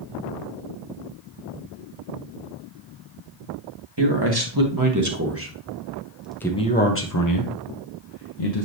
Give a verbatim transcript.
Here I split my discourse. Give me your arm, Sophronia, into